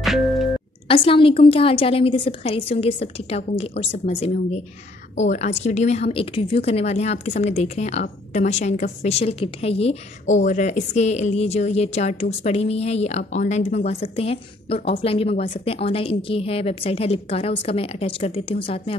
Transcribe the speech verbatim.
अस्सलाम वालेकुम, क्या हाल चाल है। उम्मीद है सब खैरियत से होंगे, सब ठीक ठाक होंगे और सब मज़े में होंगे। और आज की वीडियो में हम एक रिव्यू करने वाले हैं। आपके सामने देख रहे हैं आप, डमाशाइन का फेशियल किट है ये। और इसके लिए जो ये चार ट्यूब्स पड़ी हुई हैं, ये आप ऑनलाइन भी मंगवा सकते हैं और ऑफलाइन भी मंगवा सकते हैं। ऑनलाइन इनकी है वेबसाइट है लिपकारा, उसका मैं अटैच कर देती हूँ साथ में।